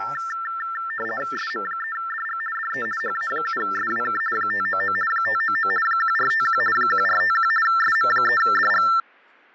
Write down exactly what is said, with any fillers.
pass, but life is short. And so culturally, we wanted to create an environment that helped people first discover who they are, discover what they want,